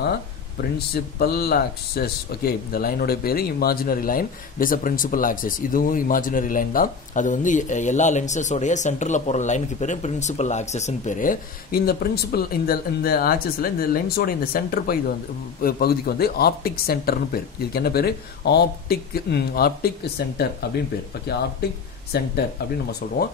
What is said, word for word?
principal axis. Okay, the line oda peru imaginary line. It is a principal axis. Idhu imaginary line da. Adu vandu ella lenses oda center la pora line ku peru principal axis nu peru. In the principal in the in the axis la the lens oda in the center pa idu pagudhikku vandu optic center nu peru. Idhukku enna peru optic optic center appdin peru. Okay, optic center appdin nama solrom.